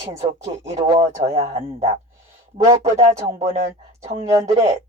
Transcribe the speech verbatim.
신속히 이루어져야 한다. 무엇보다 정부는 청년들의